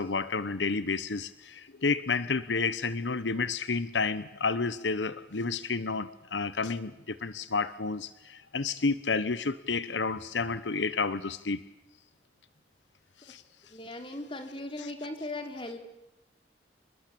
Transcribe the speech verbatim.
water on a daily basis, take mental breaks, and you know limit screen time. Always there's a limit screen on uh, coming different smartphones. And sleep well. You should take around seven to eight hours of sleep. And in conclusion, we can say that health